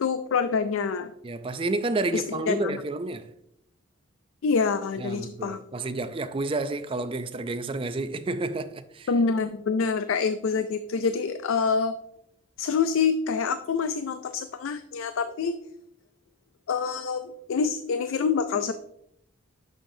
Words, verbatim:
tuh keluarganya. Ya pasti ini kan dari Jepang Istri dan juga ya anak. filmnya. Iya, Ya dari betul. Jepang. Pasti Jak- Yakuza sih kalau gangster-gangster nggak sih? Bener-bener kayak Yakuza gitu. Jadi eh, seru sih. Kayak aku masih nonton setengahnya, tapi eh, ini ini film bakal